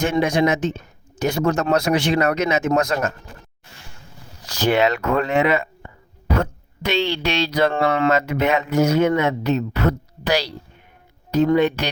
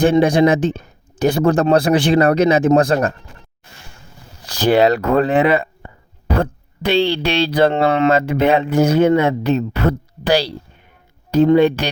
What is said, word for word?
छैन रहेछ नाति। त्यसको कुरो त मसँग सिक्न हो कि नाति मसँग। छ्याल खोलेर फुत्तै त्यही जङ्गलमा भ्यालिदिन्छ कि नाति, फुत्तै। तिमीलाई